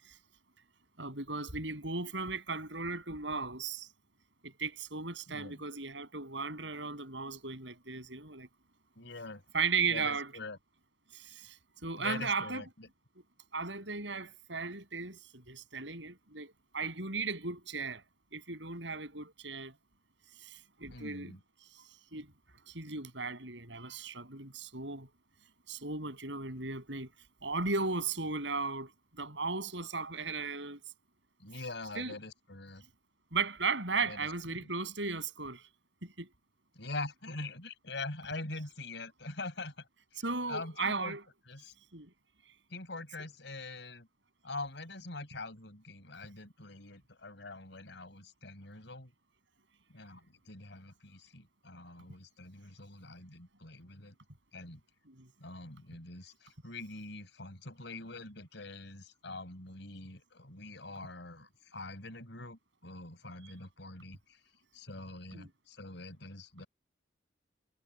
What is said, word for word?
Uh, because when you go from a controller to mouse, it takes so much time Yeah. because you have to wander around the mouse going like this, you know, like Yeah. finding it That is out. correct. So, and That the is other correct. other thing I felt is just telling it like I you need a good chair. If you don't have a good chair, it will Mm. it kill you badly. And I was struggling so so much, you know, when we were playing. Audio was so loud. The mouse was somewhere else. Yeah, Still, that is correct. but not bad. That I is was very correct. close to your score. Yeah. Yeah, I did see it. So um, I Team all. Fortress. Team So, Fortress is um it is my childhood game. I did play it around when I was ten years old. Yeah, I did have a P C. Uh, I was ten years old. I did play with it, and um, it is really fun to play with because um, we we are five in a group, well, five in a party. So yeah, so it is